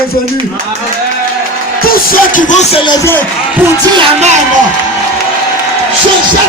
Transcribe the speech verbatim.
Bienvenue. Tous ceux qui vont se lever pour dire Amen. Je jette